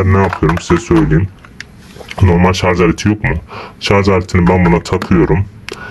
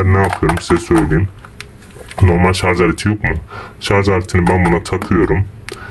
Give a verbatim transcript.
Ben ne yapıyorum size söyleyeyim. Normal şarj aleti yok mu? Şarj aletini ben buna takıyorum.